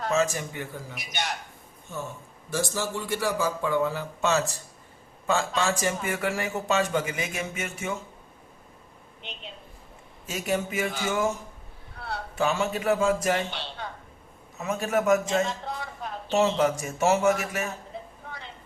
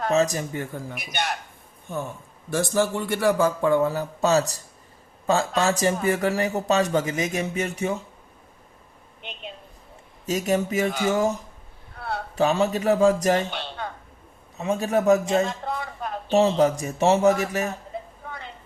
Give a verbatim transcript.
પાંચ એમ્પિયર કરી નાખો। હા, દસના કુલ કેટલા ભાગ પાડવાના? પાંચ। પાંચ એમ્પિયર કરી નાખો, પાંચ ભાગ એટલે એક એમ્પિયર થયો। એક એમ્પિયર થયો તો આમાં કેટલા ભાગ જાય? આમાં કેટલા ભાગ જાય? ત્રણ ભાગ જાય। ત્રણ ભાગ એટલે